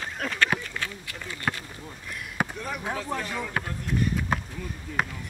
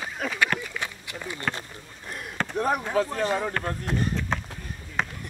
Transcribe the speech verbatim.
Será que